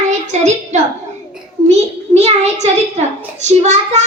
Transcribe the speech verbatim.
आहे चरित्र मी मी आहे चरित्र शिवाचा